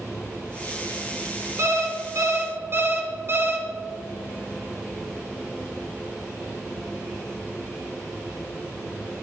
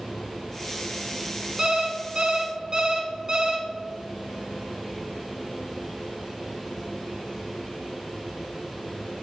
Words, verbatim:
(no speech)